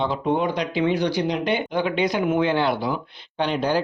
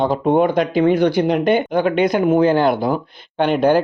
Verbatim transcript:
ఒక two hour thirty minutes వచ్చిందంటే అదొక డీసెంట్ మూవీ అనే అర్థం. కానీ డైరెక్ట్